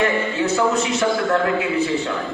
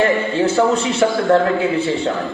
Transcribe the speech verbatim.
ये सौसी शब्द धर्म के विशेषण है।